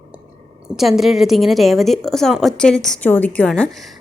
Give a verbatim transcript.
ചന്ദ്രയുടെ അടുത്ത് ഇങ്ങനെ രേവതി ഒച്ചയിൽ ചോദിക്കുവാണ്.